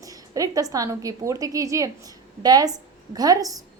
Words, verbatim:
रिक्त स्थानों की पूर्ति कीजिए। डैश घर